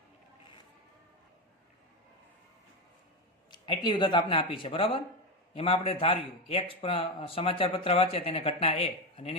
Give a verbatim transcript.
એટલી વિગત આપને આપી છે, બરાબર. એમાં આપણે ધાર્યું એક સમાચાર પત્ર વાંચે તેને ઘટના એ અને